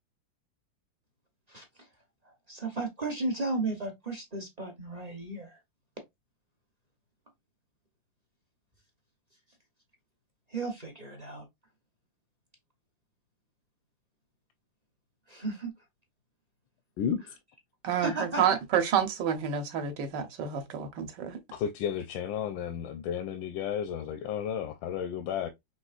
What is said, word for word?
So if I push, you tell me if I push this button right here, he'll figure it out. Oops. Uh, Prashant's the one who knows how to do that, so he'll have to walk him through it. Click the other channel and then abandon you guys. I was like, oh no, how do I go back?